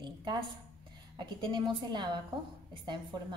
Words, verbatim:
tintas. Aquí tenemos el abaco, está en forma